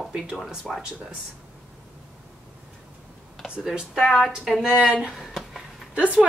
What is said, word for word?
I'll be doing a swatch of this. So there's that, and then this one